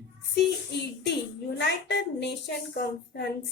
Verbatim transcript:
C E T, United Nations Conference